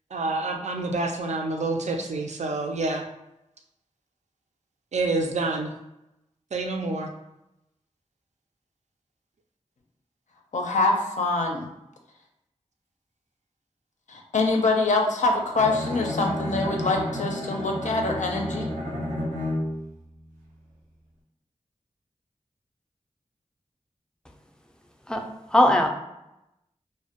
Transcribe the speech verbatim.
Uh, I'm, I'm the best when I'm a little tipsy. So yeah, it is done. Say no more. Well, have fun. Anybody else have a question or something they would like us to look at, or energy? Uh, I'll out.